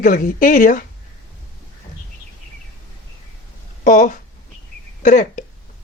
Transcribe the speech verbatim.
lagi area of rect